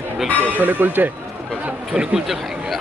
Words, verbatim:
बिल्कुल छोले कुलचे छोले कुलचे खाएंगे।